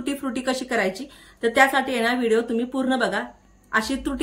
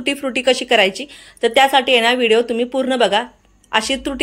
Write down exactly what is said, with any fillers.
तुटी frutti कशी करायची, तर त्यासाठी आहे ना व्हिडिओ तुम्ही पूर्ण बघा. अशी तुटी